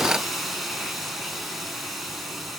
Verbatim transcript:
(no speech)